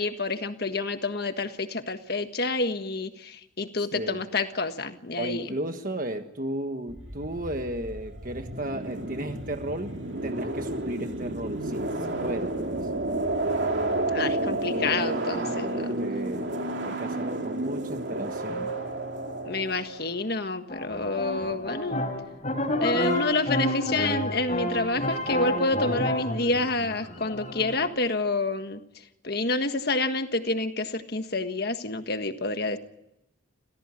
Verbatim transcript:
y, por ejemplo, yo me tomo de tal fecha a tal fecha y, y tú te tomas Sí. tal cosa. Y O ahí, incluso eh, tú, tú eh, que eres esta- eh, tienes este rol, tendrás que suplir este rol, si, si puedes, pues. ah, es complicado entonces, ¿no? Sí, hay que hacerlo con mucha antelación. Me imagino, pero bueno. Eh, uno de los beneficios en, en mi trabajo es que igual puedo tomarme mis días cuando quiera, pero y no necesariamente tienen que ser quince días, sino que di- podría